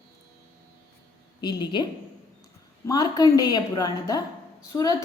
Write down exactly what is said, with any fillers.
ಇಲ್ಲಿಗೆ ಮಾರ್ಕಂಡೇಯ ಪುರಾಣದ ಸುರಥ